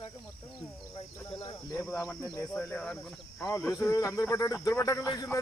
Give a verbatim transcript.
మొత్తం రైతులు లేపు కామంటే లేసే అందరు పట్టాడు ఇద్దరు పట్టాక లేచింది.